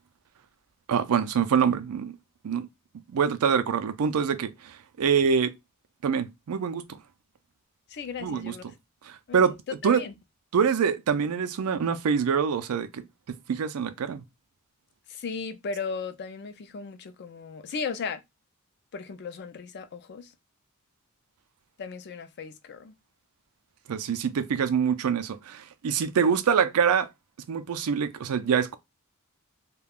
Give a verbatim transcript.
Ah, bueno, se me fue el nombre. Mm, no- voy a tratar de recordarlo. El punto es de que eh, también, muy buen gusto, Sí, muy gracias, buen yo gusto. Pero gracias. Tú tú, también. tú eres de, también eres una, una face girl, o sea, de que te fijas en la cara. Sí, pero también me fijo mucho como... Sí, o sea, por ejemplo, sonrisa, ojos. También soy una face girl. O sea, sí, sí te fijas mucho en eso. Y si te gusta la cara, es muy posible, que- o sea, ya es